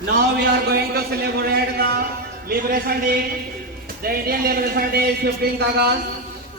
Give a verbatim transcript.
Now we are going to celebrate the Liberation Day. The Indian Liberation Day is fifteenth August.